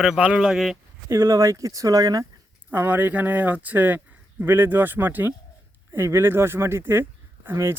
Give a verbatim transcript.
ভালো লাগে, এগুলো ভাই কিচ্ছু লাগে না। আমার এখানে হচ্ছে বেলে দোআঁশ মাটি, এই বেলে দোআঁশ মাটিতে আমি এই